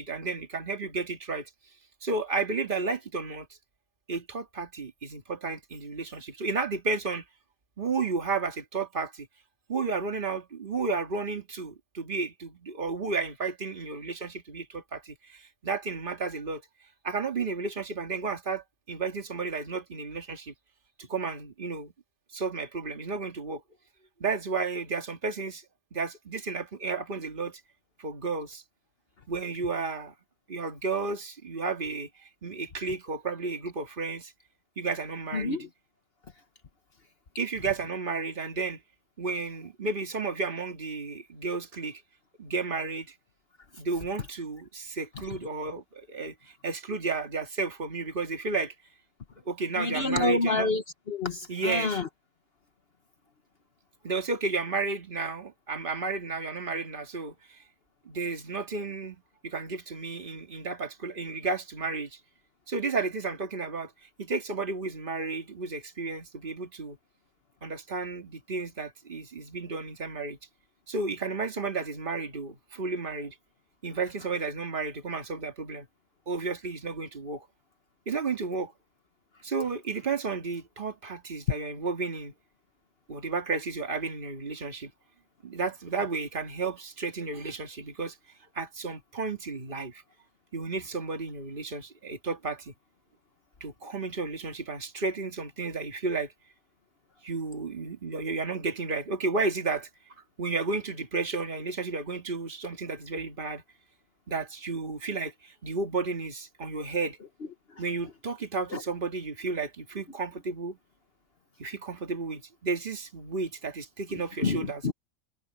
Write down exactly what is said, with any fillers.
it, and then it can help you get it right. So I believe that, like it or not, a third party is important in the relationship. So it now depends on who you have as a third party, who you are running out, who you are running to to be a, to, or who you are inviting in your relationship to be a third party. That thing matters a lot. I cannot be in a relationship and then go and start inviting somebody that is not in a relationship to come and you know solve my problem. It's not going to work. That's why there are some persons. There's this thing happen, happens a lot for girls. When you are you are girls, you have a a clique or probably a group of friends. You guys are not married. Mm-hmm. If you guys are not married, and then when maybe some of you among the girls clique get married, they want to seclude or uh, exclude their, their self from you because they feel like, okay, now you they are don't know married. You're not, marriage things. Yes. Ah. They'll say, okay, you're married now. I'm, I'm married now. You're not married now. So there's nothing you can give to me in, in that particular, in regards to marriage. So these are the things I'm talking about. It takes somebody who is married, who's experienced to be able to understand the things that is, is being done inside marriage. So you can imagine somebody that is married though, fully married, inviting somebody that is not married to come and solve that problem. Obviously, it's not going to work. It's not going to work. So it depends on the third parties that you're involving in whatever crisis you're having in your relationship. That's that way it can help strengthen your relationship because at some point in life, you will need somebody in your relationship, a third party, to come into a relationship and straighten some things that you feel like you you, you are not getting right. Okay, why is it that when you are going through depression, your relationship, you are going through something that is very bad, that you feel like the whole burden is on your head? When you talk it out to somebody, you feel like you feel comfortable, you feel comfortable with. There's this weight that is taken off your shoulders.